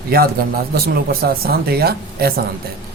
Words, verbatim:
याद करना दशमलव प्रसाद शांत है या अशांत है।